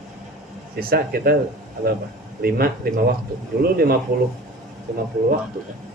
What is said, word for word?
Sisa kita apa apa? lima lima waktu. Dulu lima puluh lima puluh waktu kan.